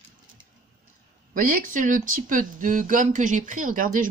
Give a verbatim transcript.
Vous voyez que c'est le petit peu de gomme que j'ai pris. Regardez, je